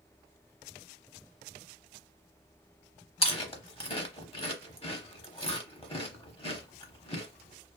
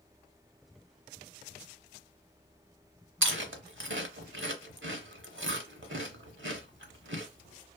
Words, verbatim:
(no speech)